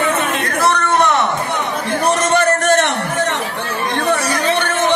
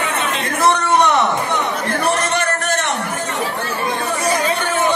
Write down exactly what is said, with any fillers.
ഇരുന്നൂറ് രൂപ ഇരുന്നൂറ് രൂപ